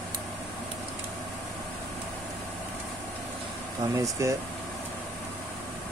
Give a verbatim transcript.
तो हमें इसके